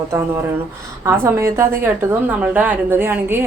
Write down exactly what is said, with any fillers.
എന്ന് പറയുന്നു. ആ സമയത്ത് അത് കേട്ടതും നമ്മളുടെ അരുന്ധതി ആണെങ്കിൽ